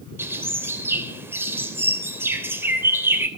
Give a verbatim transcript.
(no speech)